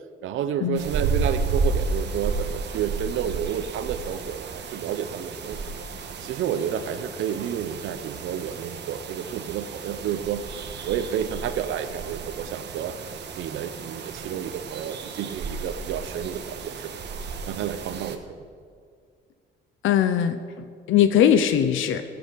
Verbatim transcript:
然后就是说，现在最大的一个困惑点就是说，怎么去真正融入他们的生活，去了解他们的生活。其实我觉得还是可以利用一下，比如说我们我这个驻足的朋友，就是说我也可以向他表达一下，就是说我想和你们你们其中一个朋友进行一个比较深入的了解，是吧？让他来帮帮我。嗯，你可以试一试。